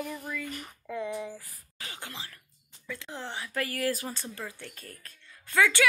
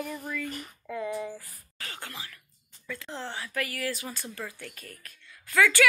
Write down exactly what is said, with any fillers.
Covering off. Oh, come on. Uh, I bet you guys want some birthday cake. For